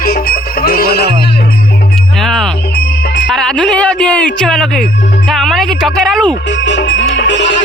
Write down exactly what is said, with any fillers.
হ্যাঁ আর আধুনিক দিয়ে দিচ্ছে ভালোকে তা আমার কি চকের আলু